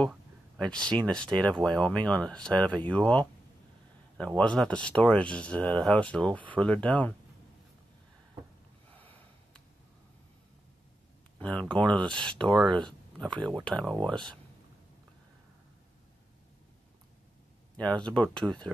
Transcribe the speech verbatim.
I'd seen the state of Wyoming on the side of a U-Haul. And it wasn't at the storage, it was at a house a little further down. And I'm going to the store, I forget what time it was. Yeah, it was about two thirty.